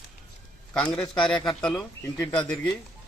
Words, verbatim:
కాంగ్రెస్ కార్యకర్తలు ఇంటింటా తిరిగి